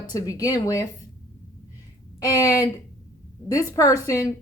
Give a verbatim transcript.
to begin with. And this person